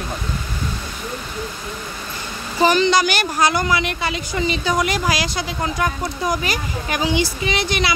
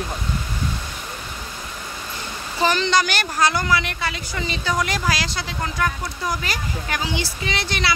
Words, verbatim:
কম দামে ভালো মানের কালেকশন নিতে হলে ভাইয়ার সাথে কন্ট্যাক্ট করতে হবে এবং স্ক্রিনে যে